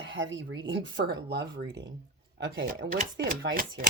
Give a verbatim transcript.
heavy reading for a love reading. Okay, and what's the advice here?